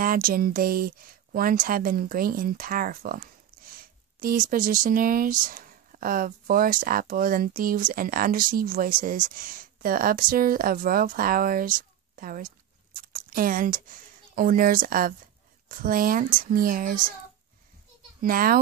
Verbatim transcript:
imagined they once had been great and powerful. These possessors of forest apples and thieves and undersea voices, the upstairs of royal powers, powers, and owners of plant meres, now